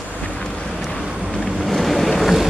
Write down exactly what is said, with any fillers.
(no speech)